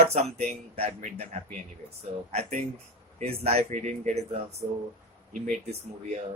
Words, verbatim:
something that made them happy anyway. So I think his life he didn't get it, so he made this movie a